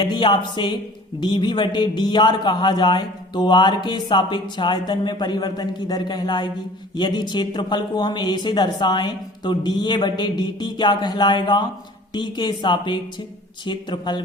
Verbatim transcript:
यदि आपसे डीवी बटे डी आर कहा जाए तो आर के सापेक्ष आयतन में परिवर्तन की दर कहलाएगी। यदि क्षेत्रफल को हम ए से दर्शाएं तो डी ए बटे डी टी क्या कहलाएगा, टी के सापेक्ष क्षेत्रफल